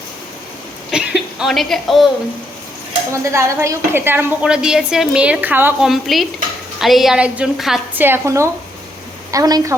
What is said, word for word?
অনেকে ও তোমাদের দাদাভাইও খেতে আরম্ভ করে দিয়েছে, মেয়ের খাওয়া কমপ্লিট, আর এই আর একজন খাচ্ছে এখনও এখন আমি